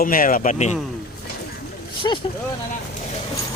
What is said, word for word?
ผมแน่ละบัดนี้